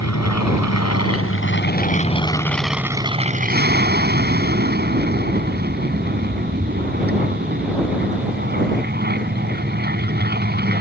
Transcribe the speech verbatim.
(no speech)